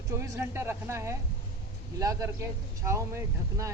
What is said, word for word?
चौबीस घंटे रखना है, हिला करके छाँव में ढकना है।